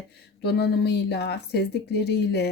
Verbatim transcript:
donanımıyla, sezdikleriyle